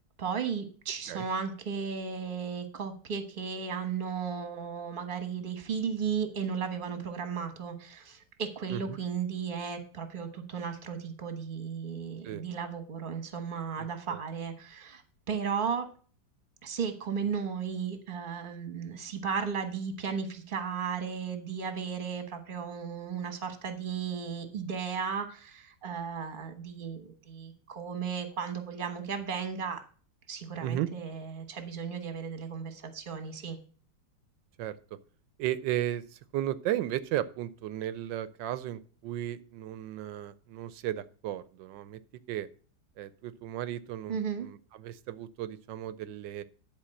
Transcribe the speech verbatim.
Poi ci Okay. sono anche coppie che hanno magari dei figli e non l'avevano programmato e quello Mh-mh. quindi è proprio tutto un altro tipo di Sì. di lavoro, insomma, da Okay. fare. Però se come noi, ehm, si parla di pianificare, di avere proprio una sorta di idea, ehm, di di come e quando vogliamo che avvenga, Mh-mh. sicuramente c'è bisogno di avere delle conversazioni, sì. Certo. E, ehm, secondo te invece, appunto, nel caso in cui non non si è d'accordo, no, metti che, ehm, tu e tuo marito non Mh-mh. mhmm, aveste avuto diciamo delle